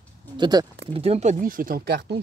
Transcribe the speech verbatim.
T'as même pas de vie, c'est en carton.